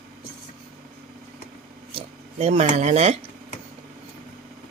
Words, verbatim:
เริ่มมาแล้วนะ